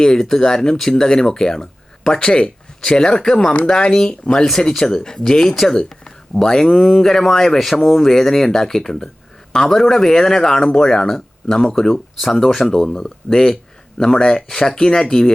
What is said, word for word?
എഴുത്തുകാരനും ചിന്തകനുമൊക്കെയാണ്. പക്ഷേ ചിലർക്ക് മംദാനി മത്സരിച്ചത്, ജയിച്ചത് ഭയങ്കരമായ വിഷമവും വേദനയും ഉണ്ടാക്കിയിട്ടുണ്ട്. അവരുടെ വേദന കാണുമ്പോഴാണ് നമുക്കൊരു സന്തോഷം തോന്നുന്നത്. ദേ നമ്മുടെ ഷക്കീന ടി വി